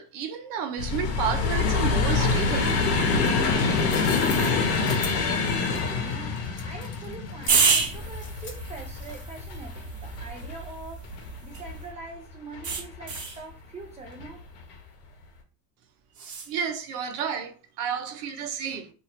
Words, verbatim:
Even the amusement park rides are more stable. I actually find cryptocurrency fasci- fascinating. The idea of decentralized money feels like the future, you know? Yes, you are right. I also feel the same.